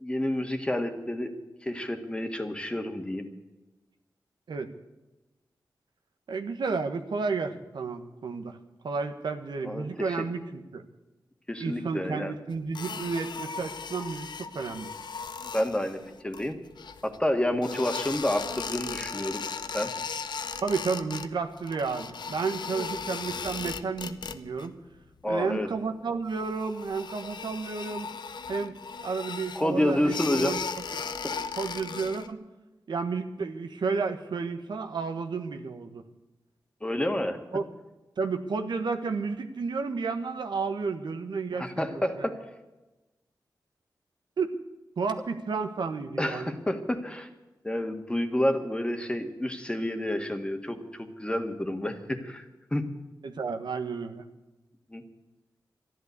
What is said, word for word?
yeni müzik aletleri keşfetmeye çalışıyorum diyeyim. Evet. E, güzel abi. Kolay gelsin sana bu konuda. Kolaylıklar dilerim. Abi, müzik teşekkür... önemli çünkü. Kesinlikle. İnsanın kendisini yani. Disipline etmesi açısından müzik çok önemli. Ben de aynı fikirdeyim. Hatta yani motivasyonu da arttırdığını düşünüyorum ben. Tabii tabii müzik arttırıyor abi. Ben çalışırken mesela metal müzik dinliyorum. Aa, hem evet. kafa sallıyorum, hem kafa sallıyorum, hem arada bir... Kod yazıyorsun hocam. Kod yazıyorum. Yani müzikte şöyle söyleyeyim sana, ağladığım bile oldu. Öyle mi? O, tabii kod yazarken müzik dinliyorum, bir yandan da ağlıyorum. Gözümden gerçekten. Tuhaf bir trans anıydı yani. Yani duygular böyle şey üst seviyede yaşanıyor. Çok çok güzel bir durum. Evet abi, aynen öyle. Hı.